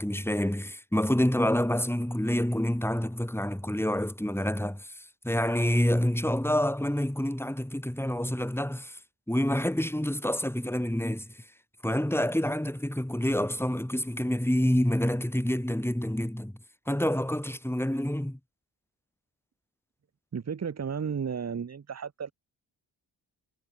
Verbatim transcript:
مش فاهم. المفروض انت بعد اربع سنين كليه تكون انت عندك فكره عن الكليه وعرفت مجالاتها. فيعني ان شاء الله اتمنى يكون انت عندك فكره فعلا واصل لك ده، وما احبش ان انت تتاثر بكلام الناس. فانت اكيد عندك فكره الكليه اقسام قسم الكيمياء فيه مجالات كتير جدا جدا جدا، فانت ما فكرتش في مجال منهم؟ الفكرة كمان ان انت حتى